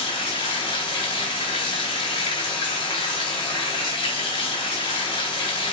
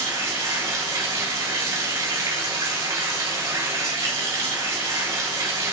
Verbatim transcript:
(no speech)